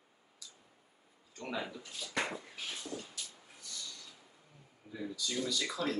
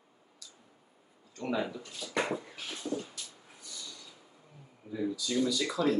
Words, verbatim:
이쪽 라인도. 근데 지금은 C컬이